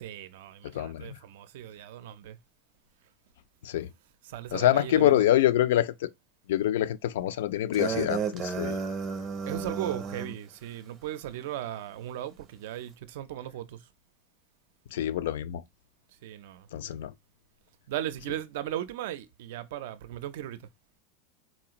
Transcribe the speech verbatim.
Sí, no, de todas imagínate, maneras. famoso y odiado, no, hombre. Sí. Sales O a la sea, más calle y que por todo. odiado, yo creo que la gente, yo creo que la gente famosa no tiene Ta, privacidad, ta, entonces, Eso es algo ta. heavy, sí. No puedes salir a, a un lado porque ya, hay- ya te están tomando fotos. sí, por lo mismo. Sí, no. Entonces no. Dale, si Sí. quieres, dame la última y, y ya para. Porque me tengo que ir ahorita.